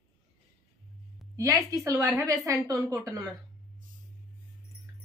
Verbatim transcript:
यह इसकी सलवार है, वे सेंटोन कॉटन में।